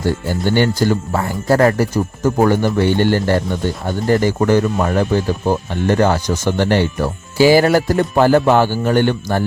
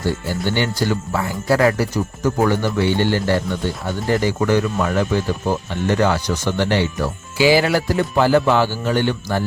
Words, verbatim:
പുറത്ത്. എന്തിനാണെങ്കിലും ഭയങ്കരമായിട്ട് ചുട്ടു പൊള്ളുന്ന വെയിലല്ലേ ഉണ്ടായിരുന്നത്. അതിൻ്റെ ഇടയിൽ കൂടെ ഒരു മഴ പെയ്തപ്പോൾ നല്ലൊരു ആശ്വാസം തന്നെ ആയിട്ടോ. കേരളത്തിൽ പല ഭാഗങ്ങളിലും നല്ല